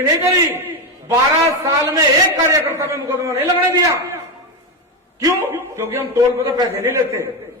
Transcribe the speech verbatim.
नहीं करी। बारह साल में एक कार्यकर्ता पे मुकदमा नहीं लगने दिया। क्यों? क्योंकि हम टोल पे तो पैसे नहीं लेते।